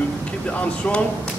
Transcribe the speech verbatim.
Keep the arms strong.